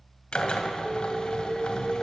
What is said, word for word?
(no speech)